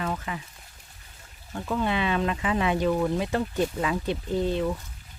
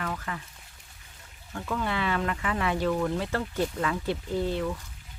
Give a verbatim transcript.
เอาค่ะมันก็งามนะคะนาโยนไม่ต้องเจ็บหลังเจ็บเอว